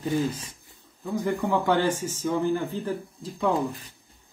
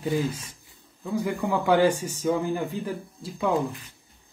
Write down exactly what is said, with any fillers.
três. Vamos ver como aparece esse homem na vida de Paulo.